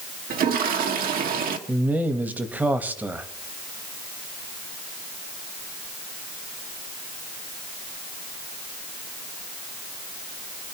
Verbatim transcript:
The name is DaCosta.